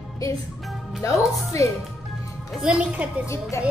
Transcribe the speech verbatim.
is no fin. Let me cut this.